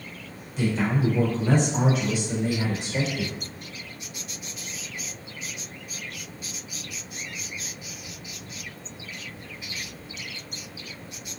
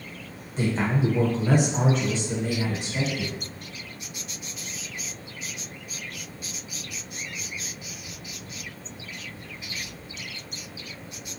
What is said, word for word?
They found the work less arduous than they had expected.